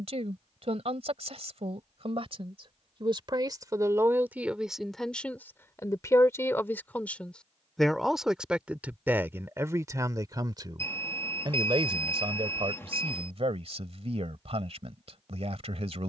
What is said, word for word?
Due to an unsuccessful combatant, he was praised for the loyalty of his intentions and the purity of his conscience. They are also expected to beg in every town they come to, any laziness on their part receiving very severe punishment after his release.